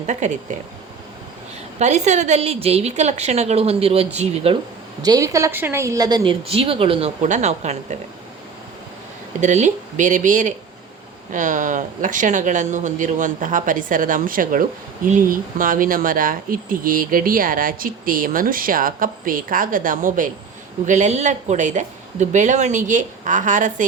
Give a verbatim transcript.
ಅಂತ ಕರೀತೇವೆ. ಪರಿಸರದಲ್ಲಿ ಜೈವಿಕ ಲಕ್ಷಣಗಳು ಹೊಂದಿರುವ ಜೀವಿಗಳು, ಜೈವಿಕ ಲಕ್ಷಣ ಇಲ್ಲದ ನಿರ್ಜೀವಗಳನ್ನು ಕೂಡ ನಾವು ಕಾಣ್ತೇವೆ. ಇದರಲ್ಲಿ ಬೇರೆ ಬೇರೆ ಲಕ್ಷಣಗಳನ್ನು ಹೊಂದಿರುವಂತಹ ಪರಿಸರದ ಅಂಶಗಳು ಇಲಿ, ಮಾವಿನ ಮರ, ಇಟ್ಟಿಗೆ, ಗಡಿಯಾರ, ಚಿಟ್ಟೆ, ಮನುಷ್ಯ, ಕಪ್ಪೆ, ಕಾಗದ, ಮೊಬೈಲ್ ಇವುಗಳೆಲ್ಲ ಕೂಡ ಇದೆ. ಇದು ಬೆಳವಣಿಗೆ, ಆಹಾರ ಸೇ